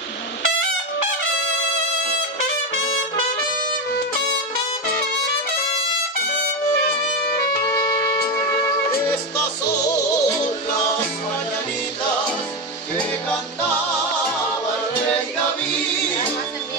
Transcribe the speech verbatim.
Estas son las mañanitas que cantaba el rey David.